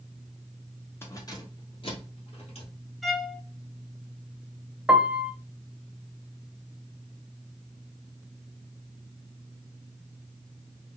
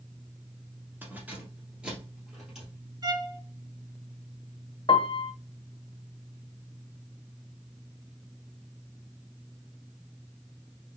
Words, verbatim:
(no speech)